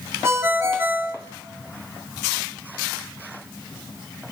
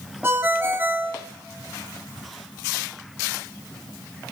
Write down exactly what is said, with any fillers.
(no speech)